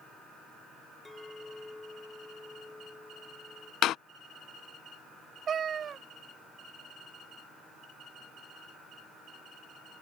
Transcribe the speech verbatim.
(no speech)